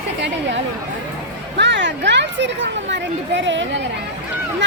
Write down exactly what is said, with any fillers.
கேட்டது யாரு? மா கேர்ள்ஸ் இருக்காங்கம்மா ரெண்டு பேரு.